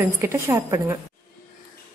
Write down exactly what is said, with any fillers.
Friends கிட்ட share பண்ணுங்க.